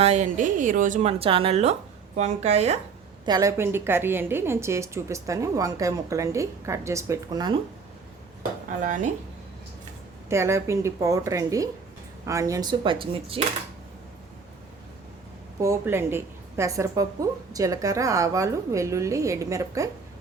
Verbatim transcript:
Hi అండి, ఈరోజు మన ఛానల్లో వంకాయ తెల్లపిండి కర్రీ అండి నేను చేసి చూపిస్తాను. వంకాయ ముక్కలండి కట్ చేసి పెట్టుకున్నాను. అలానే తెల్లపిండి పౌడర్ అండి, ఆనియన్స్, పచ్చిమిర్చి, పోపులండి, పెసరపప్పు, జీలకర్ర, ఆవాలు, వెల్లుల్లి, ఎండుమిరపకాయ,